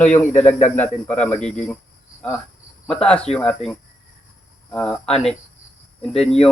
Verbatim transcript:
Ano yung idadagdag natin para magiging uh, mataas yung ating uh, ani. And then yung